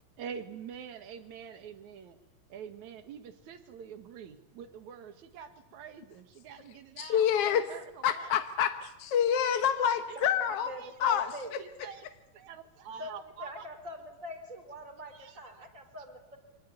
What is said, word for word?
Amen, amen, amen, amen. Even Cicely agreed with the word. She got to praise him. She got to get it out. She is. She is. I'm like, girl. Oh, she said, I got something to say too while the mic is hot. I got something to say.